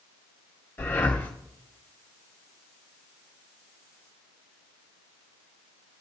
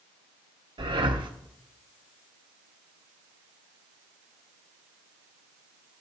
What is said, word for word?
(no speech)